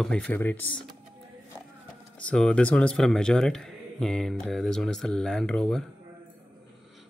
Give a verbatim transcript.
My favorites. So this one is from Majorette, and uh, this one is the Land Rover.